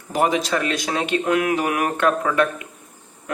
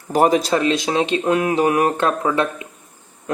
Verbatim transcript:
बहुत अच्छा रिलेशन है कि उन दोनों का प्रोडक्ट